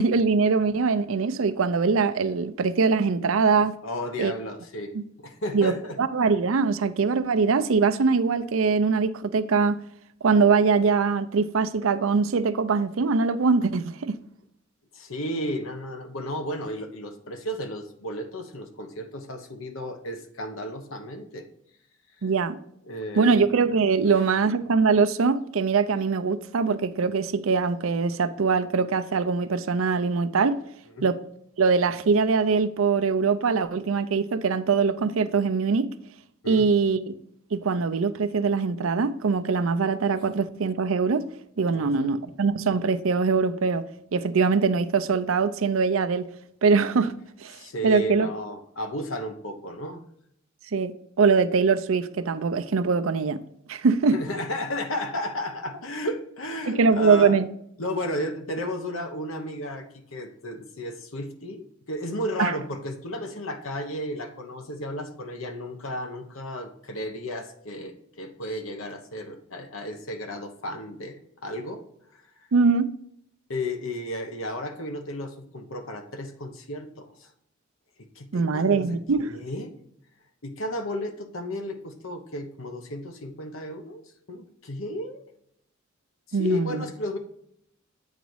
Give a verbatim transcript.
yo el dinero mío en, en eso y cuando ves la- el precio de las entradas, Oh, eh, diablo, sí. digo, qué barbaridad, o sea, qué barbaridad. Si va a sonar igual que en una discoteca cuando vaya ya trifásica con siete copas encima, no lo puedo entender. Sí, no, no, no. Bueno, bueno, y, lo- y los precios de los boletos en los conciertos han subido escandalosamente. Ya. Bueno, yo creo Eh, que lo más escandaloso, que mira que a mí me gusta, porque creo que sí que aunque sea actual, creo que hace algo muy personal y muy tal, lo, lo de la gira de Adele por Europa, la última que hizo, que eran todos los conciertos en Múnich, mm, y, y cuando vi los precios de las entradas, como que la más barata era cuatrocientos euros, digo, no, no, no, estos no son precios europeos. Y efectivamente no hizo sold out siendo ella Adele, pero, pero sí, qué lo no, abusan un poco, ¿no? Sí, o lo de Taylor Swift, que tampoco, es que no puedo con ella. Es que no puedo con Ah, ella. no, bueno, yo- tenemos una, una amiga aquí que te- sí es Swiftie, que es muy raro porque tú la ves en la calle y la conoces y hablas con ella, nunca, nunca creerías que, que puede llegar a ser a, a ese grado fan de algo. Ujú. Y, y- y ahora que vino Taylor Swift compró para tres conciertos. Dije, ¿qué te pasa? Madre O sea, mía. ¿qué? Y cada boleto también le costó que como doscientos cincuenta euros. ¿Qué? Sí, No, bueno, es que los